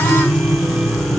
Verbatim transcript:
(no speech)